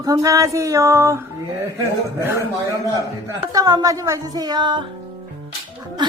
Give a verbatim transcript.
건강하세요. 예. 덕담 한마디만 해주세요.